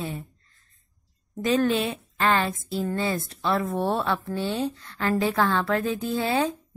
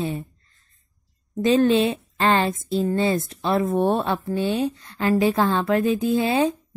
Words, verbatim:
हैं। They lay eggs in nest और वो अपने अंडे कहाँ पर देती है?